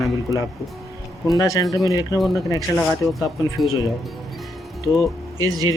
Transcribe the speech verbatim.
बिल्कुल आपको कुंडा सेंटर में देखना, वरना कनेक्शन लगाते वक्त आप कंफ्यूज हो जाओगे। तो इस